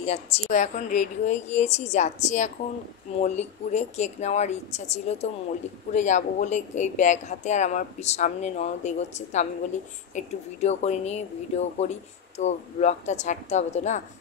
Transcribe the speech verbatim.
যাচ্ছি। তো এখন রেডি হয়ে গিয়েছি, যাচ্ছি এখন মল্লিকপুরে। কেক নেওয়ার ইচ্ছা ছিল, তো মল্লিকপুরে যাব বলে এই ব্যাগ হাতে, আর আমার সামনে ননদ এগোচ্ছে। তো আমি বলি একটু ভিডিও করে নিই, ভিডিও করি, তো ব্লগটা ছাড়তে হবে তো না।